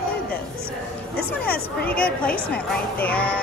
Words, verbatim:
Those. This one has pretty good placement right there.